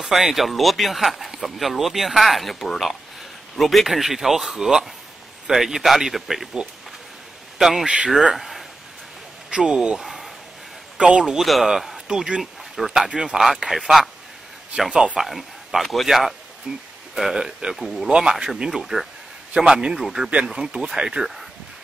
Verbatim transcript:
翻译叫罗宾汉，怎么叫罗宾汉就不知道。Rubicon 是一条河，在意大利的北部。当时驻高卢的督军就是大军阀凯撒，想造反，把国家，呃呃，古罗马是民主制，想把民主制变成独裁制。